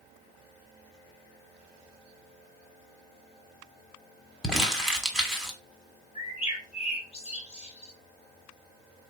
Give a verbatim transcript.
(no speech)